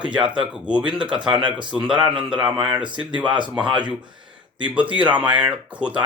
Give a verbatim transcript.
जातक, गोविंद कथानक, सुंदरानंद रामायण, सिद्धिवास महाजू, तिब्बती रामायण, खोता